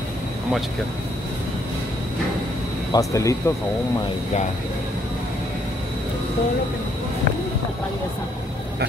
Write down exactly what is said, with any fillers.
Vamos a chequear. Pastelitos, oh my god. Todo lo que me atraviesan.